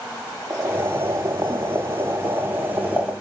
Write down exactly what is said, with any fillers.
(no speech)